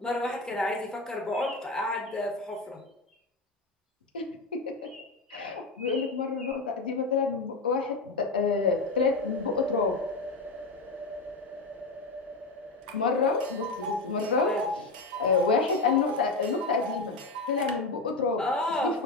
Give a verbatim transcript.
مرة واحد كان عايز يفكر بعمق قعد في حفرة. بيقول لك مرة نقطة قديمة طلعت من بق واحد، آه، طلعت من بق تراب. مرة بص بص مرة، آه، واحد قال نقطة نقطة قديمة طلع من بق تراب. اه